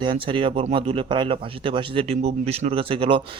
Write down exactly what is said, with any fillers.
ধ্যান ছাড়িয়া ব্রহ্মা দুলে পারাইল, ভাসিতে ভাসিতে ডিম্ব বিষ্ণুর কাছে গেল।